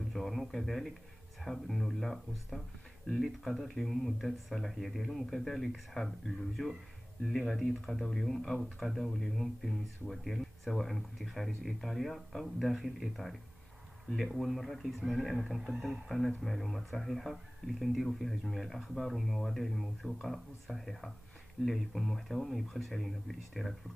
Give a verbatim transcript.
الجورنو، كذلك سحاب النولة وسطى اللي تقضات لهم مدة الصلاحية ديالهم، وكذلك سحاب اللجوء اللي غادي يتقضاو لهم او تقضاو لهم بالمسوات ديالهم، سواء كنتي خارج ايطاليا او داخل ايطاليا. اللي اول مره كيسمعني، انا كنقدم قناه معلومات صحيحه اللي كنديروا فيها جميع الاخبار والمواضيع الموثوقه والصحيحه. اللي يعجبو المحتوى ما يبخلش علينا بالاشتراك في